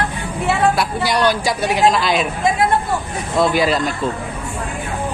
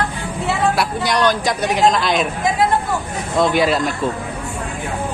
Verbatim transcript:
Takutnya loncat ketika kena air. Oh, biar gak nekuk.